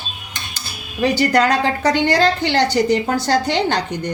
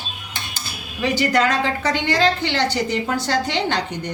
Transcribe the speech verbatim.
હવે જે ધાણા કટ કરીને રાખેલા છે તે પણ સાથે નાખી દે।